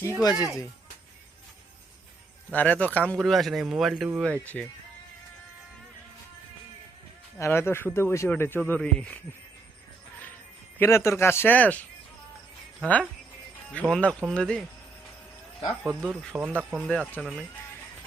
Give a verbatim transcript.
কি কইছিস তুই? আরে তো কাম করিবা আসে নাই, মোবাইল টিপে আইছে। আর হয়তো শুতে বসে ওঠে চৌধুরী। কিরে তোর কাজ শেষ? হ্যাঁ সন্ধ্যা ফোন দে দি কদ্দুর সন্ধ্যা ফোন দে, আচ্ছা না নাই